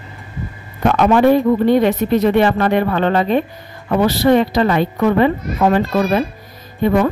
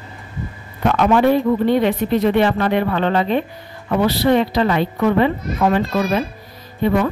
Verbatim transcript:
তো আমার এই ঘুগনির রেসিপি যদি আপনাদের ভালো লাগে অবশ্যই একটা লাইক করবেন, কমেন্ট করবেন এবং